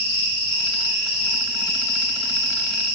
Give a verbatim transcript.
(no speech)